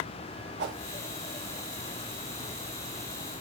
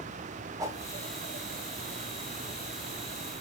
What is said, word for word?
(no speech)